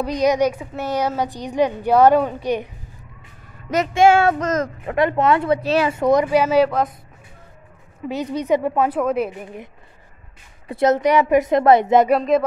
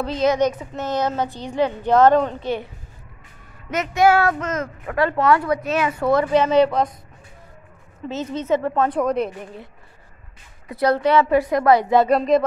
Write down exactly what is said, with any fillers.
अभी ये देख सकते हैं, मैं चीज़ लेने जा रहा हूँ उनके। देखते हैं, अब टोटल पाँच बच्चे हैं, सौ रुपया मेरे पास, बीस बीस रुपये पाँच सौ को दे देंगे। तो चलते हैं फिर से भाई जागरम के